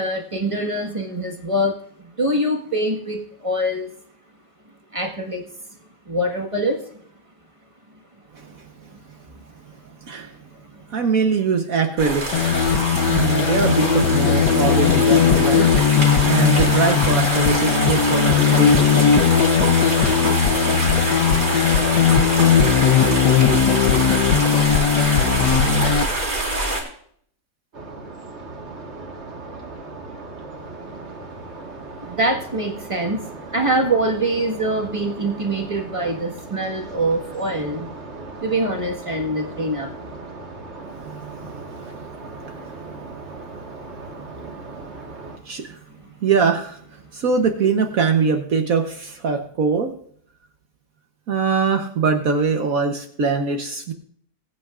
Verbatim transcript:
uh, tenderness in his work. Do you paint with oils, acrylics, watercolors? I mainly use acrylics. Mm, They are a bit of my hobby with watercolors, and the dry process is good for my That makes sense. I have always uh, been intimidated by the smell of oil, to be honest, and the cleanup. Yeah, so the cleanup can be a bit of a core, uh, but the way oils blend, it's